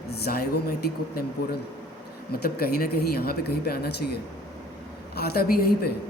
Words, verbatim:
ज़ाइगोमैटिको temporal, मतलब कहीं ना कहीं यहाँ पे कहीं पे आना चाहिए, आता भी यहीं पे।